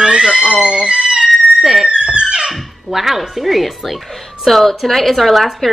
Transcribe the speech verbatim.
girls are all sick. Wow, seriously. So tonight is our last pair